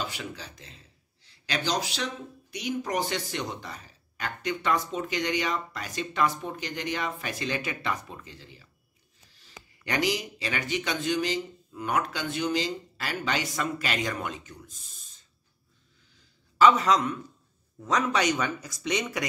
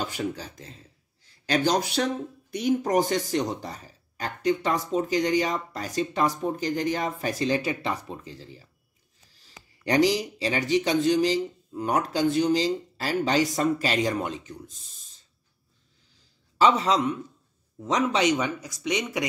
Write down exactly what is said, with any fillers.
Absorption कहते हैं। Absorption तीन प्रोसेस से होता है, एक्टिव ट्रांसपोर्ट के जरिया, पैसिव ट्रांसपोर्ट के जरिया, फैसिलिटेटेड ट्रांसपोर्ट के जरिया, यानी energy consuming, not consuming and bye some career molecules. अब हम वन बाय वन एक्सप्लेन करेंगे